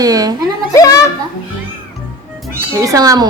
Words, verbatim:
Eh. Ano naman siya? Yung isa nga mo.